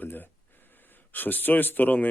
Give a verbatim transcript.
Бля. Що з цієї сторони